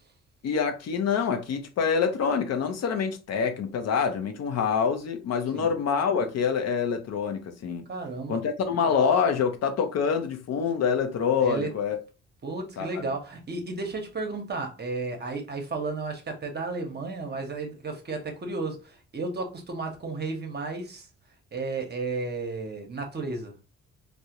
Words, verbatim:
E aqui não, aqui tipo é eletrônica, não necessariamente techno, pesado, geralmente um house, mas o Sim. normal aqui é, é eletrônica, assim. Quando Caramba. entra numa loja, o que tá tocando de fundo é eletrônico, Ele... é, Putz, que sabe? legal. E, e deixa eu te perguntar, é, aí, aí falando, eu acho que até da Alemanha, mas aí eu fiquei até curioso. Eu tô acostumado com rave mais é, é, natureza.